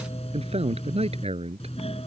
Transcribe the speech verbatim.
and found a knight errant.